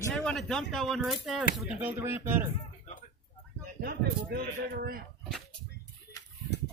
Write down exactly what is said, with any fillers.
You may want to dump that one right there so we can build the ramp better. Yeah, dump it, we'll build a bigger ramp.